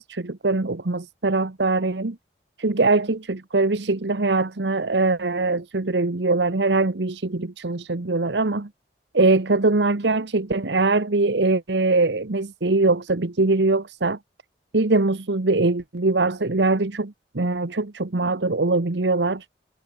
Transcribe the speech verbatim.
çocukların okuması taraftarıyım. Çünkü erkek çocukları bir şekilde hayatını e, sürdürebiliyorlar. Herhangi bir işe girip çalışabiliyorlar ama e, kadınlar gerçekten eğer bir e, mesleği yoksa, bir geliri yoksa, bir de mutsuz bir evliliği varsa ileride çok e, çok çok mağdur olabiliyorlar.